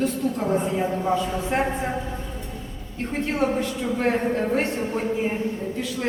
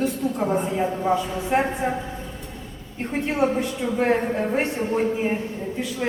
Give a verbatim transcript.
Достукалася я до вашого серця і хотіла би, щоб ви сьогодні пішли